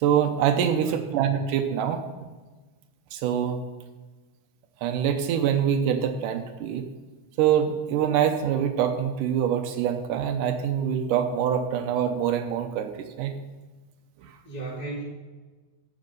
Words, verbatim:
So I think we should plan a trip now. So and let's see when we get the plan to do it. So it was nice uh, we talking to you about Sri Lanka, and I think we'll talk more often about more and more countries, right? Yeah, thank you.